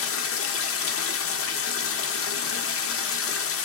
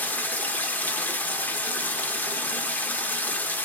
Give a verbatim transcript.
(no speech)